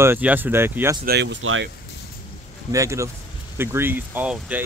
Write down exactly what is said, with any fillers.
was yesterday. Yesterday it was like negative degrees all day.